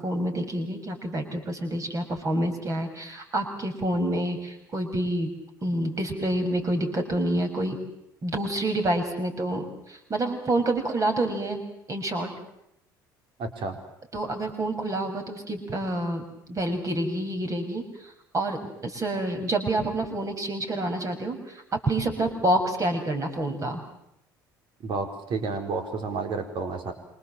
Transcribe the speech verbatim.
Phone में देख लीजिए कि आपकी बैटरी परसेंटेज क्या है, परफॉर्मेंस क्या है, आपके फ़ोन में कोई भी डिस्प्ले में कोई दिक्कत तो नहीं है, कोई दूसरी डिवाइस में तो मतलब फ़ोन कभी खुला तो नहीं है इन शॉर्ट। अच्छा। तो अगर फ़ोन खुला होगा तो उसकी वैल्यू गिरेगी ही गिरेगी। और सर जब भी आप अपना फ़ोन एक्सचेंज करवाना चाहते हो आप प्लीज़ अपना बॉक्स कैरी करना फ़ोन का। बॉक्स ठीक है, मैं बॉक्स को संभाल के रखता हूँ मैं साथ।